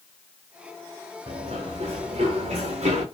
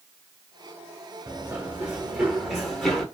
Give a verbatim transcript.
(no speech)